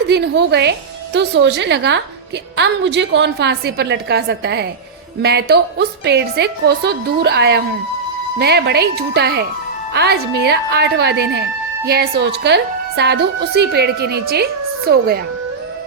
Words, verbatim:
दिन हो गए तो सोचने लगा कि अब मुझे कौन फांसी पर लटका सकता है। मैं तो उस पेड़ से कोसों दूर आया हूँ, वह बड़ा ही झूठा है। आज मेरा आठवां दिन है। यह सोचकर साधु उसी पेड़ के नीचे सो गया।